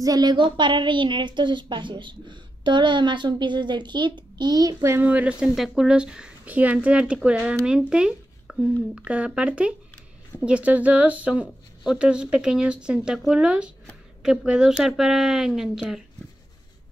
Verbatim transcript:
de Lego para rellenar estos espacios. Todo lo demás son piezas del kit y pueden mover los tentáculos gigantes articuladamente con cada parte. Y estos dos son otros pequeños tentáculos que puedo usar para enganchar.